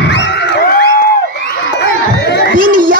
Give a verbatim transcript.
దీన్ని